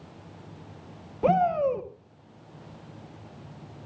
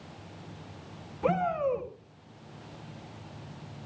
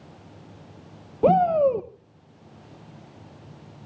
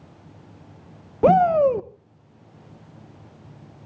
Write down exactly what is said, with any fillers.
Woo!